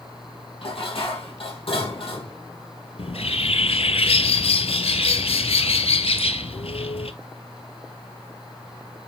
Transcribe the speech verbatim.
(no speech)